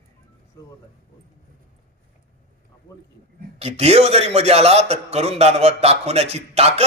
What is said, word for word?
की देव जरी मध्ये आला तर करून दानवत दाखवण्याची ताकद